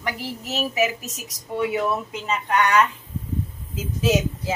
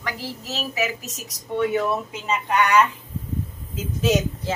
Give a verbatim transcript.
magiging thirty-six po yung pinaka dibdib.